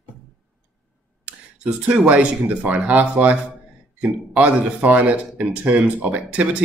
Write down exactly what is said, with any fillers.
So there's two ways you can define half-life. You can either define it in terms of activity,